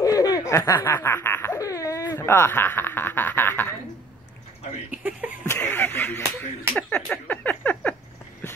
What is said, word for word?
I mean,